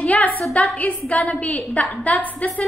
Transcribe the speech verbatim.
Yeah, so that is gonna be that that's the